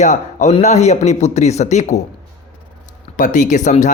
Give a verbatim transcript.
और न ही अपनी पुत्री सती को पति के समझा